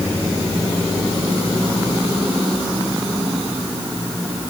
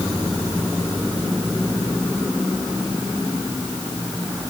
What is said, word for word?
(no speech)